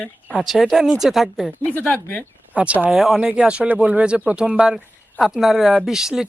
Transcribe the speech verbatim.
আচ্ছা, এটা নিচে থাকবে? নিচে থাকবে। আচ্ছা, অনেকে আসলে বলবে যে প্রথমবার আপনার বিশ লিটার